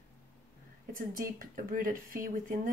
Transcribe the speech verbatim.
It's a deep-rooted fee within them.